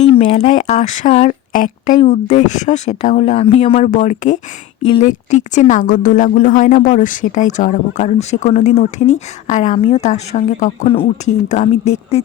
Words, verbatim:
এই মেলায় আসার একটাই উদ্দেশ্য, সেটা হলো আমি আমার বরকে ইলেকট্রিক যে নাগরদোলাগুলো হয় না বড়, সেটাই চড়াবো, কারণ সে কোনোদিন ওঠেনি আর আমিও তার সঙ্গে কখনো উঠিনি। তো আমি দেখতে